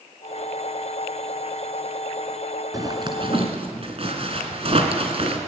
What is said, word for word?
(no speech)